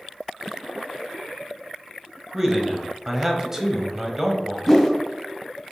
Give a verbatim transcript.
Really now, I have to, and I don't want to.